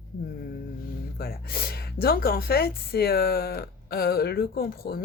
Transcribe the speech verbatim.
Mmh, voilà. Donc en fait, c'est euh, euh, le compromis.